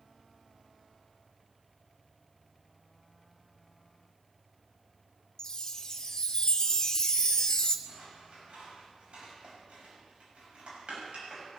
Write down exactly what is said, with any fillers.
(no speech)